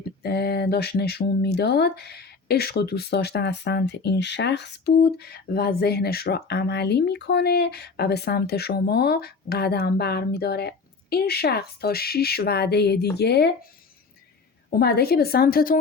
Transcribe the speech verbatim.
داشت نشون میداد عشق و دوست داشتن از سمت این شخص بود و ذهنش را عملی میکنه و به سمت شما قدم بر میداره. این شخص تا شیش وعده دیگه اومده که به سمتتون